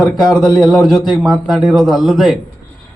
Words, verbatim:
ಸರ್ಕಾರದಲ್ಲಿ ಎಲ್ಲರ ಜೊತೆಗೆ ಮಾತನಾಡಿರೋದು ಅಲ್ಲದೆ